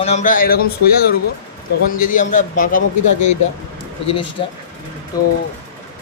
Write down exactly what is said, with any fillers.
যখন আমরা এরকম সোজা ধরবো তখন যদি আমরা বাঁকামুখি থাকে এইটা এই জিনিসটা, তো